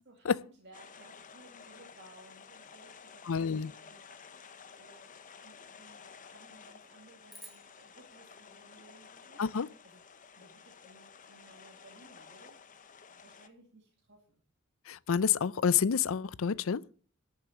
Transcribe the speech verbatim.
Verrückt werden, was die Technologie bauen, was es alles möglich Voll. macht. Also, und und da kam dann ganz viele so Witnessmeldungen rein. Aha. Also, damit habe ich in in meiner Berliner Welt wahrscheinlich nicht getroffen. Waren das auch oder sind es auch Deutsche?